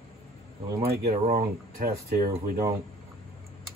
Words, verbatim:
And we might get a wrong test here if we don't